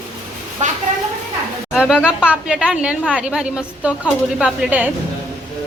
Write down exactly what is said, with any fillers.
बघा पापलेट आणले भारी भारी मस्त खवुरी पापलेट आहेत.